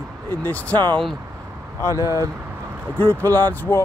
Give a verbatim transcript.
in this town, and um, a group of lads walked